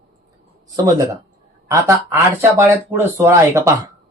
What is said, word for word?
समजलं का? आता आठच्या पाड्यात पुढे सोळा आहे का पहा.